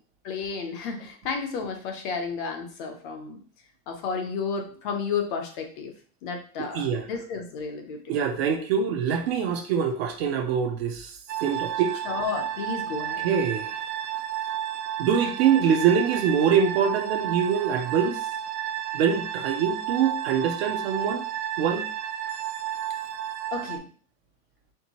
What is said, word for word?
Plain. Thank you so much for sharing the answer from uh, for your from your perspective. That uh, Yeah. this is really Yeah, beautiful. thank you. Let me ask you one question about this same topic. Sure, please go ahead. Okay. Do you think listening is more important than giving advice when trying to understand someone? Why? Okay.